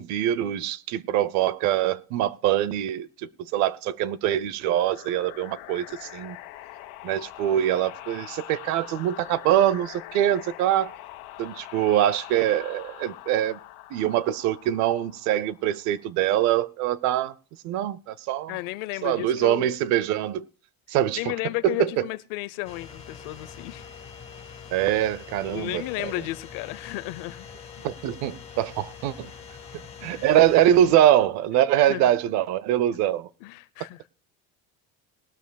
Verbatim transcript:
vírus que provoca uma pane, tipo, sei lá, a pessoa que é muito religiosa e ela vê uma coisa assim, né? Tipo, e ela fica, isso é pecado, todo mundo tá acabando, não sei o quê, não sei o que lá. Então, tipo, acho que é, é, é... E uma pessoa que não segue o preceito dela, ela tá assim, não, é só, ah, nem me lembro só disso, dois homens eu... se beijando. Sabe, nem tipo... me lembra que eu já tive uma experiência ruim com pessoas assim. É, caramba. Nem me lembra disso, cara. Tá bom. Era, era ilusão, não era realidade, não. Era ilusão.